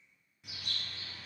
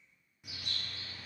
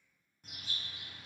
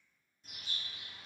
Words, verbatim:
(no speech)